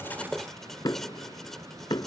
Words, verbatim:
(no speech)